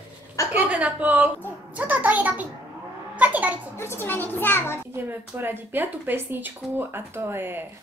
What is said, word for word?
Ako jeden a pol. Čo toto je dopy? Choďte do Riky, určite má nejaký závod. Ideme v poradí piatu pesničku a to je